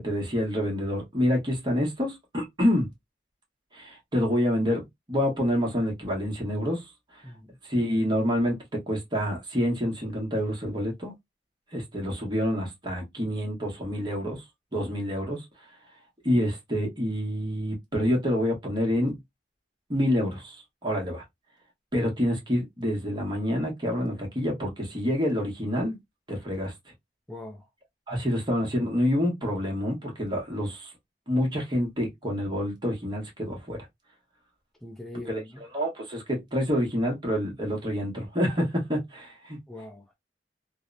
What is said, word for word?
te decía el revendedor, mira, aquí están estos, te lo voy a vender, voy a poner más o menos la equivalencia en euros. Si normalmente te cuesta cien, ciento cincuenta euros el boleto, este, lo subieron hasta quinientos o mil euros, dos mil euros, y este, y, pero yo te lo voy a poner en mil euros, órale va. Pero tienes que ir desde la mañana que abran la taquilla, porque si llega el original, te fregaste. Wow. Así lo estaban haciendo. No hubo un problema, porque la, los, mucha gente con el boleto original se quedó afuera. Qué increíble. Porque le dijeron, no, pues es que traes el original, pero el, el otro ya entró. Wow.